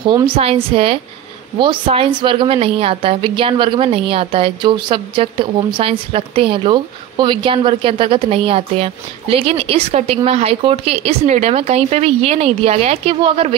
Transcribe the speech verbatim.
Home science है वो science वर्ग में नहीं आता है, विज्ञान वर्ग में नहीं आता है। जो सब्जेक्ट होम साइंस रखते हैं लोग वो विज्ञान वर्ग के अंतर्गत नहीं आते हैं। लेकिन इस कटिंग में हाई कोर्ट के इस निर्णय में कहीं पे भी ये नहीं दिया गया है कि वो अगर